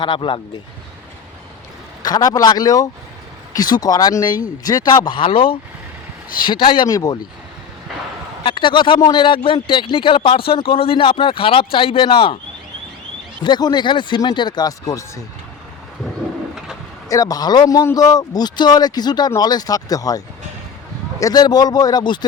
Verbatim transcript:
খারাপ লাগবে, খারাপ লাগলেও কিছু করার নেই, যেটা ভালো সেটাই আমি বলি। একটা কথা মনে রাখবেন, টেকনিক্যাল পারসন কোনো দিন আপনার খারাপ চাইবে না। দেখুন এখানে সিমেন্টের কাজ করছে, এরা ভালো মন্দ বুঝতে হলে কিছুটা নলেজ থাকতে হয়। এদের বলবো এরা বুঝতে